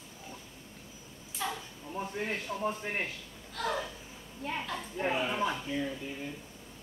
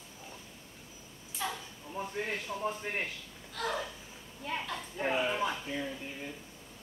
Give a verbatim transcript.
Almost finished, almost finished. Yes. Yeah, come on. Here, David.